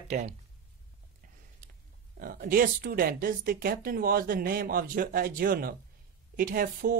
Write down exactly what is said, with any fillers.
ten. Uh, dear student, does the Captain was the name of a journal. It have four